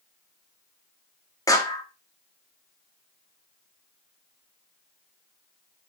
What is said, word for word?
(no speech)